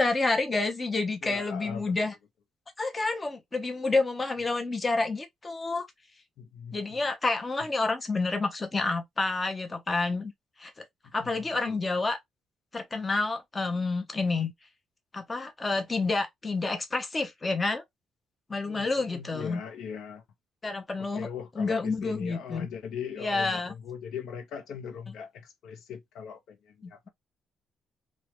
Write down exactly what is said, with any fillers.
sehari-hari nggak sih? Jadi Iya, kayak lebih heeh, betul mudah betul. heeh, kan, mem lebih mudah memahami lawan bicara gitu. Mhm Jadinya kayak ngeh nih orang sebenarnya maksudnya apa gitu kan. Se mhm apalagi orang mhm. Jawa terkenal, mmm, ini, apa, eee, tidak tidak ekspresif ya kan, malu-malu Mhm, iya gitu. iya. Karena penuh Berkewuh kalau di unggah-ungguh sini gitu. heeh, jadi heeh, Iya. unggah-ungguh, jadi mereka cenderung nggak eksplisit kalau pengen nyapa.